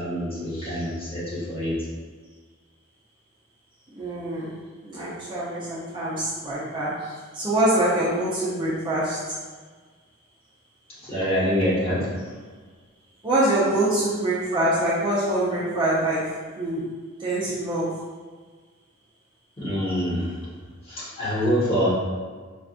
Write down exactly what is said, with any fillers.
not to kind of settle for it. Actually, sometimes like that. So, what's like a go-to breakfast? Sorry, I didn't get that. What's your go-to breakfast? Like, what's one breakfast like you tend to love? Mm, I will go for